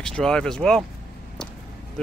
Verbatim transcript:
drive as well.